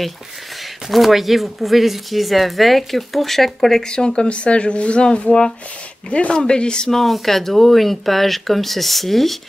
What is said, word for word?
Vous voyez, vous pouvez les utiliser avec. Pour chaque collection comme ça, je vous envoie des embellissements en cadeau, une page comme ceci.